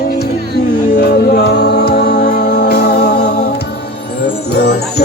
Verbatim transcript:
เพื่อเรา